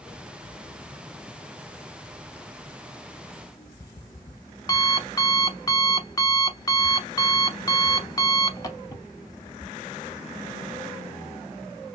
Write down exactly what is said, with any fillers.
(no speech)